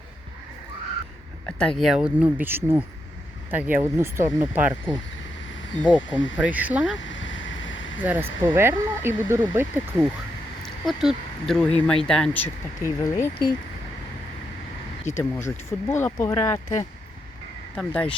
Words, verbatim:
А так я одну бічну, так я одну сторону парку боком пройшла. Зараз поверну і буду робити круг. Отут другий майданчик такий великий. Діти можуть в футбола пограти. Там далі